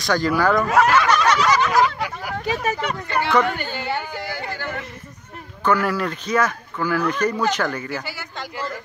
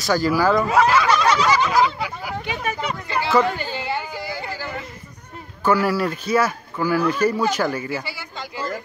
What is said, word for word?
¿Desayunaron? ¿Qué tal que con, con energía, con energía y mucha alegría.